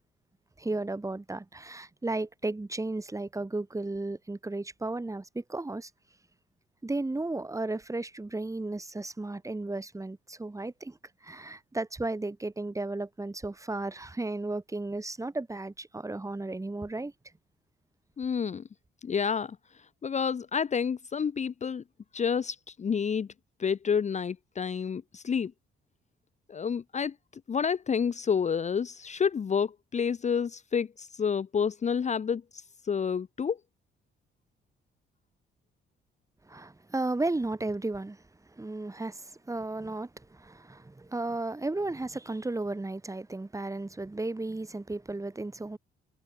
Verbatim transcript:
heard about that. Like tech giants like a Google encourage power naps because they know a refreshed brain is a smart investment. So I think that's why they're getting development so far, and working is not a badge or a honor anymore, right? Hmm. Yeah. Because I think some people just need better nighttime sleep. Um, I th- what I think so is should workplaces fix uh, personal habits uh, too? Uh, well, not everyone mm, has uh, not. Uh, everyone has a control over nights. I think parents with babies and people with insomnia